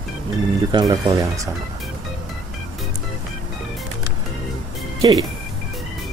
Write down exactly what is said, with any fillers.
menunjukkan level yang sama. Oke. Okay.